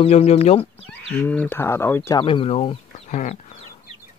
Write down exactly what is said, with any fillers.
nhôm nhôm nhôm thả đói chạm em luôn ha